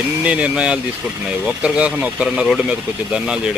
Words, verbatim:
ఎన్ని నిర్ణయాలు తీసుకుంటున్నాయి. ఒక్కరు కాకుండా ఒక్కరన్నా రోడ్డు మీదకి వచ్చి ధర్నాలు చేయడం